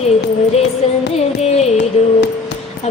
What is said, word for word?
दर्शन दे दो।